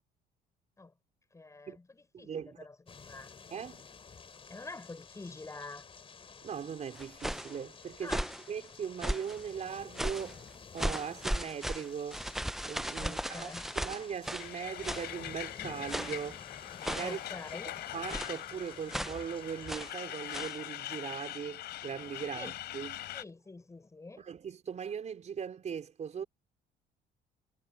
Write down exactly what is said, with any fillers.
Oh, che è un po' difficile però secondo me. Eh? E non è un po' difficile? No, non è difficile, perché se Ah, ci metti un maglione largo eh, asimmetrico, e ok, una maglia asimmetrica di un bel taglio, magari ok. con la panca oppure col collo, quelli, sai, quelli, quelli rigirati, grandi Sì, grandi, sì, sì, sì, sì. metti sto maglione gigantesco sotto